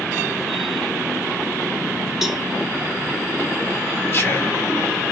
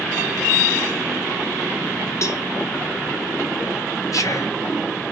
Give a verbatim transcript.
Sure.